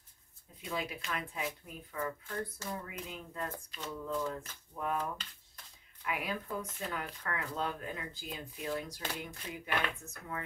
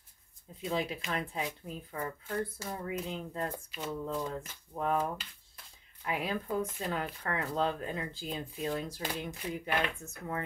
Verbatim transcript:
If you'd like to contact me for a personal reading, that's below as well. I am posting a current love, energy, and feelings reading for you guys this morning.